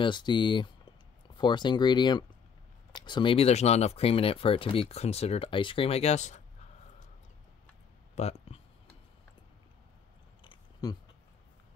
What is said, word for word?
as the fourth ingredient. So maybe there's not enough cream in it for it to be considered ice cream, I guess. But, hmm.